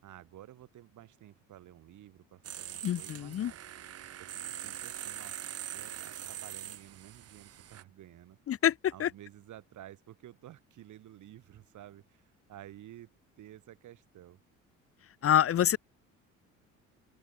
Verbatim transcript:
Ah, agora eu vou ter mais tempo pra ler um livro, pra fazer alguma coisa, mas Uhum. não. Eu fico sempre assim, nossa, eu tava trabalhando e ganhando o mesmo dinheiro que eu tava ganhando há uns meses atrás, porque eu tô aqui lendo livro, sabe? Aí tem essa questão. Ah, você